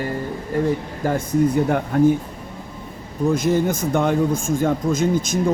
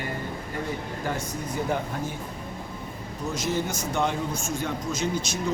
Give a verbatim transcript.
evet dersiniz ya da hani projeye nasıl dahil olursunuz, yani projenin içinde